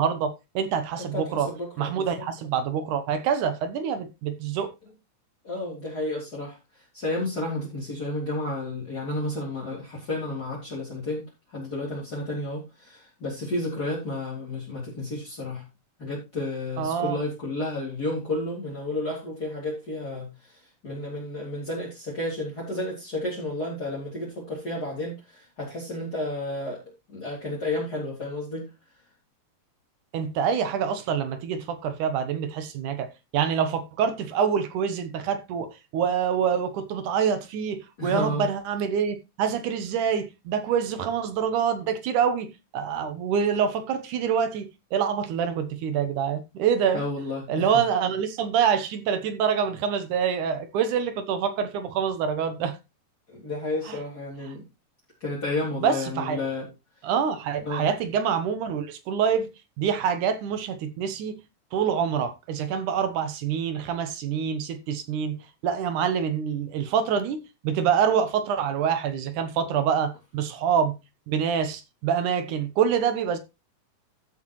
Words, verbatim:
النهارده، انت هتحاسب أنت بكره، هتحاسب بكرة محمود بالضبط. هيتحاسب بعد بكره، وهكذا. فالدنيا بت- بتزق. اه دي حقيقة الصراحة. بس أيام الصراحة ما تتنسيش، أيام الجامعة ال- يعني أنا مثلا ما حرفيا أنا ما قعدتش إلا سنتين لحد دلوقتي، أنا في سنة تانية أهو. بس في ذكريات ما مش ما تتنسيش الصراحة. حاجات سكول اه لايف كلها، اليوم كله من أوله لآخره فيها حاجات فيها، من من من زنقة السكاشن، حتى زنقة السكاشن والله أنت لما تيجي تفكر فيها بعدين هتحس إن أنت كانت أيام حلوة، فاهم قصدي؟ انت اي حاجه اصلا لما تيجي تفكر فيها بعدين بتحس ان هي كانت، يعني لو فكرت في اول كويز انت خدته و... و... وكنت بتعيط فيه، ويا رب انا هعمل ايه، هذاكر ازاي، ده كويز بخمس درجات، ده كتير قوي. آه، ولو فكرت فيه دلوقتي، ايه العبط اللي انا كنت فيه ده يا جدعان، ايه اه ده؟ والله. اللي هو انا أنا لسه مضيع عشرين تلاتين درجه من خمس دقايق. آه، كويز إيه اللي كنت بفكر فيه بخمس درجات ده؟ دي حقيقة الصراحة يعني، كانت أيام والله بس في يعني ال حياتي، اه حي... اه. حياة الجامعة عموما والسكول لايف دي حاجات مش هتتنسي طول عمرك، اذا كان بقى اربع سنين، خمس سنين، ست سنين. لا يا معلم، ال- الفترة دي بتبقى اروق فترة على الواحد، اذا كان فترة بقى بصحاب، بناس، باماكن، كل ده بيبقى